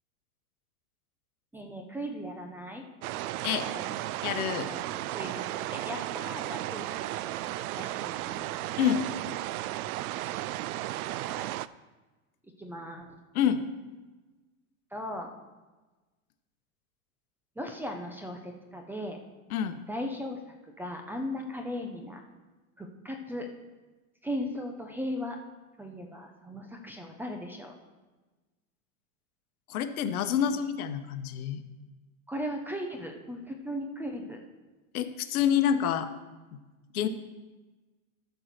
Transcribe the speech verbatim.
ねえねえ、クイズやらない？え、やる。クイズってやってもらったクイズやってみる？うん。いきます。うん。と、ロシアの小説家で、うん、代表作がアンナ・カレーニナ、復活、戦争と平和といえば、その作者は誰でしょう？これってなぞなぞみたいな感じ？これはクイズ。普通にクイズ。え、普通になんか、現